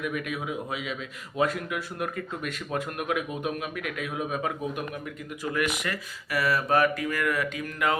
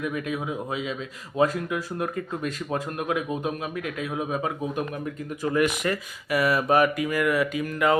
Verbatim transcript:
এটাই হয়ে যাবে। ওয়াশিংটন সুন্দরকে একটু বেশি পছন্দ করে গৌতম গম্ভীর, এটাই হলো ব্যাপার। গৌতম গম্ভীর কিন্তু চলে এসছে বা টিমের টিমটাও